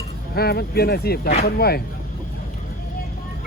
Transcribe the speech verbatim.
ห้ามันเปลี่ยนอาชีพจากคนไหว